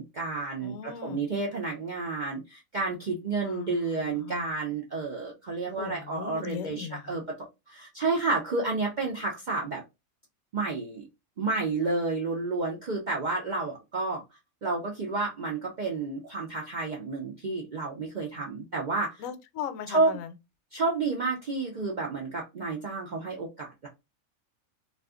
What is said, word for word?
การอืประถมนิมเทศพนักงาน การคิดเงินเดือน กอ๋อ าร เอ่อ เขาเรียกโอว่า้อะไร โฮ Or มันเยอะอยู่Orientation เออ นะคะ ปะตก ใช่ค่ะ คืออันเนี้ยเป็นทักษะแบบ ใหม่ ใหม่เลยล้วน ๆ คือ แต่ว่าเราอะก็ เราก็คิดว่า มันก็เป็นความท้าทายอย่างหนึ่งที่เราไม่เคยทำ แต่ว่าแล้วชอบไหมโชค คะตอนนั้น? โชคดีมากที่ คือแบบเหมือนกับนายจ้างเขาให้โอกาสเรา